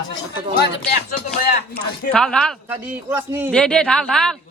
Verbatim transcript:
ঢাল ঢাল দি কুরাস নি দে দে ঢাল ঢাল